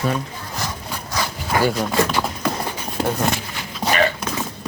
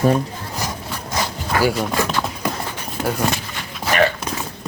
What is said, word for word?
দেখুন দেখুন দেখুন